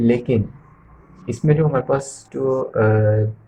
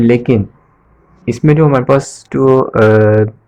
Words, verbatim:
लेकिन इसमें जो हमारे पास जो